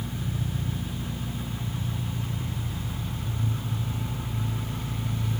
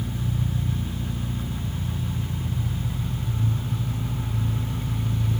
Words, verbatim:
(no speech)